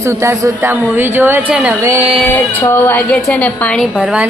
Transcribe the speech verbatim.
સુતા સુતા મૂવી જોવે છે ને. હવે છ વાગે છે ને પાણી ભરવાનું